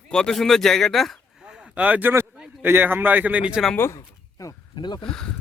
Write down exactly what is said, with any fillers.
কত সুন্দর জায়গাটা আর জন্য এই যে আমরা এখানে নিচে নামবো।